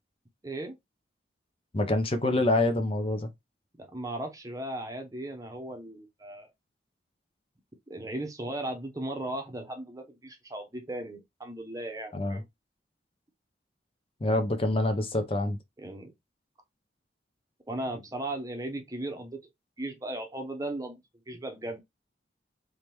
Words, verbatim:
ايه. ما كانش كل الأعياد الموضوع ده. لا ما اعرفش بقى اعياد ايه، انا هو ال- العيد الصغير عديته مره واحده الحمد لله في الجيش، مش هقضيه تاني الحمد لله يعني آه. فاهم. يا رب كملها بالستر عندي. يعني وانا بصراحه العيد الكبير قضيته في الجيش بقى، يعتبر ده اللي قضيته في الجيش بقى بجد.